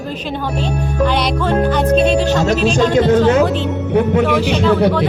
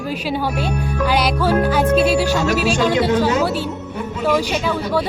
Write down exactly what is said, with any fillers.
Celebration হবে। আর এখন আজকে যেহেতু স্বামী বিবেকানন্দের জন্মদিন, তো সেটা উদ্বোধন